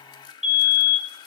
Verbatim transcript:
(no speech)